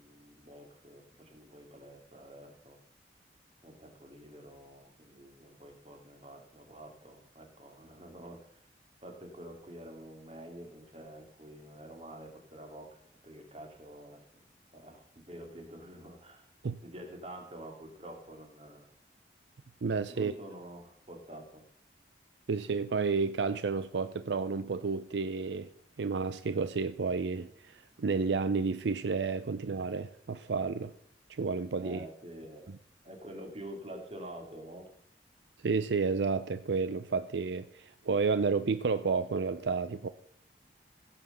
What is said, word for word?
Donc eh, facendo un po' di palestra, ecco, nel tempo libero, quindi un po' di sport ne faccio, ho fatto, ecco, no, a parte quello a cui ero meglio, cioè a cui non ero male, forse era box, perché il calcio è eh, un pelo pietoso, mi piace tanto, ma purtroppo non, Beh, non sì, sono portato. sì, sì, poi il calcio è uno sport che provano un po' tutti i maschi così, poi negli anni è difficile continuare a farlo, ci vuole un po' di... Eh sì, è quello più inflazionato, no? Sì, sì, esatto, è quello, infatti poi io quando ero piccolo poco in realtà, tipo